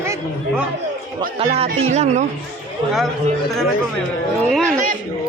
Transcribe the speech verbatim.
Kalahati lang, no? Ah, ito naman po, may... Oo nga, no?